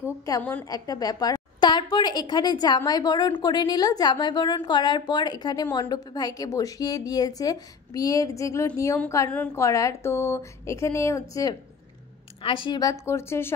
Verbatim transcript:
কেমন একটা ব্যাপার। তারপর এখানে জামাই বরণ করে নিল। জামাই বরণ করার পর এখানে মণ্ডপে ভাইকে বসিয়ে দিয়েছে বিয়ের যেগুলো নিয়ম কানুন করার। তো এখানে হচ্ছে আশীর্বাদ করছে